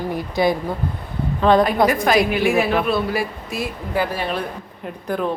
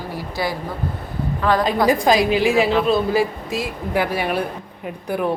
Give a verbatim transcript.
നീറ്റായിരുന്നു. Finally ഞങ്ങൾ റൂമിലെത്തി. ഇതാണ് ഞങ്ങൾ എടുത്ത റൂം.